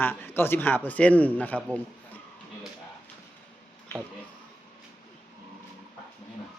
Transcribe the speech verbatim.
เก้าสิบห้าเปอร์เซ็นต์นะครับผมครับ